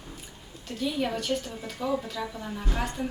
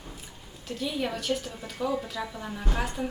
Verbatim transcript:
Тоді я чисто випадково потрапила на кастинг